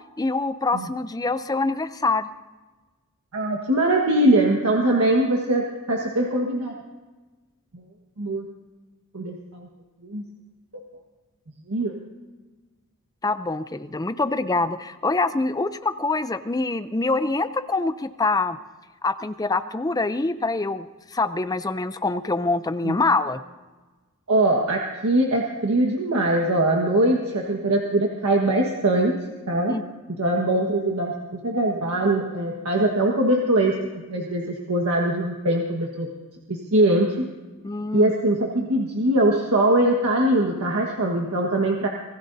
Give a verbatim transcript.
e o próximo dia é o seu aniversário. Ah, que maravilha! Então também você está super convidado. Vamos conversar um pouquinho, dia. Tá bom, querida. Muito obrigada. Oi, Yasmin, última coisa, me, me orienta como que tá a temperatura aí, para eu saber mais ou menos como que eu monto a minha mala? Ó, aqui é frio demais, ó. À noite a temperatura cai bastante, tá? Hum. Então é bom trazer bastante agasalho, é, faz até um cobertor extra, porque às vezes as pousadas não tem cobertor suficiente. Hum. E assim, só que de dia o sol ele tá lindo, tá rachando, então também tá